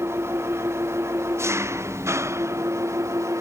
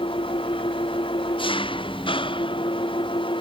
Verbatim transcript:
(no speech)